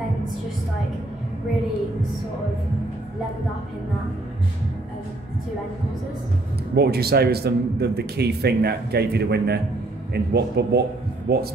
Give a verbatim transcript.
Ben's just like really sort of leveled up in that um, two end quarters. What would you say was the, the the key thing that gave you the win there? And what but what what's